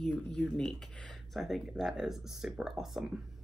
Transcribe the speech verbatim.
you unique. So I think that is super awesome.